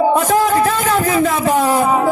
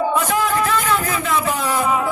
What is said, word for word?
अशोक यादव जिंदाबाद।